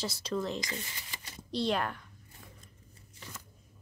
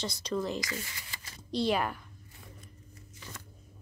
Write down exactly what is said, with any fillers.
just too lazy. Yeah.